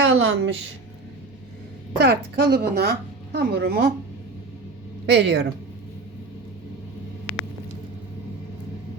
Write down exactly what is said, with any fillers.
Yağlanmış tart kalıbına hamurumu veriyorum.